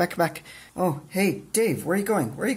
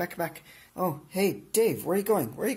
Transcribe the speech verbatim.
back, back. Oh, hey, Dave, where are you going? Where are you